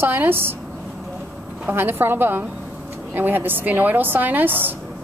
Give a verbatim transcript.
sinus behind the frontal bone, and we have the sphenoidal sinus